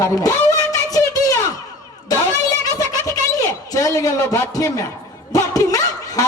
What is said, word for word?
बउआ का चीटिया दवाई लगा सका थी के लिए चल गेलो भट्ठी में भट्ठी में